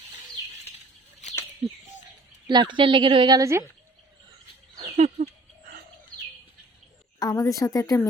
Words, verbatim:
লাঠিটা লেগে রয়ে গেল যে। আমাদের সাথে একটা